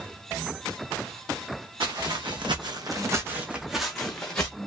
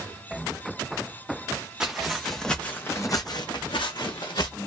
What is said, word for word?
(no speech)